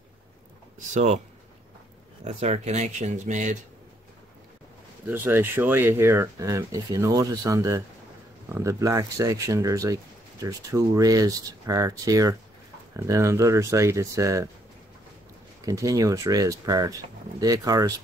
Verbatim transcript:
So that's our connections made. Just I show you here, um, if you notice on the on the black section there's like there's two raised parts here, and then on the other side it's a continuous raised part. They correspond